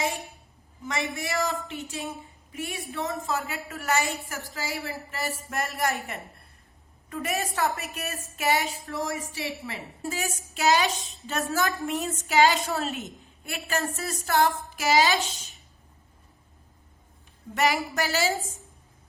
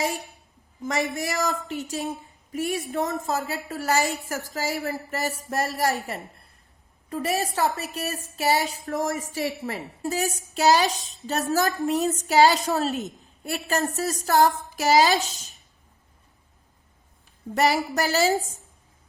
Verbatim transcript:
like my way of teaching, please don't forget to like, subscribe and press bell icon. Today's topic is cash flow statement. This cash does not mean cash only. It consists of cash, bank balance,